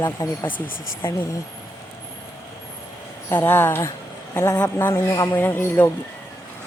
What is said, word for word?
lang kami, pasisiks kami para malanghap namin yung amoy ng ilog.